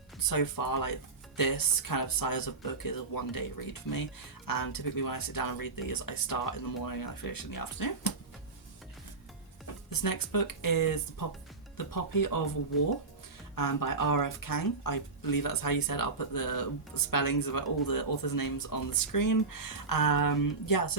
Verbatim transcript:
so far, like, this kind of size of book is a one day read for me, and typically when I sit down and read these, I start in the morning and I finish in the afternoon. This next book is The, Pop the Poppy of War um, by R F Kuang. I believe that's how you said it. I'll put the spellings of all the authors' names on the screen. Um, yeah, so